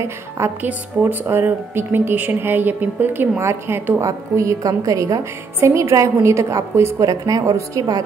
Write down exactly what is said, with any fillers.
आपके स्पॉट्स और पिगमेंटेशन है या पिंपल के मार्क हैं तो आपको ये कम करेगा। सेमी ड्राई होने तक आपको इसको रखना है और उसके बाद